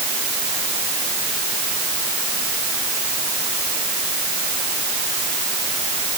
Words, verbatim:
(no speech)